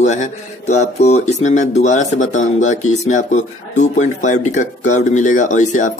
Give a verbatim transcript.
हुआ है। तो आपको इसमें मैं दोबारा से बताऊंगा कि इसमें आपको टू पॉइंट फाइव डी का कर्व्ड मिलेगा और इसे आपको